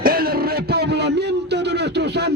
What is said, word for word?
el repoblamiento de nuestros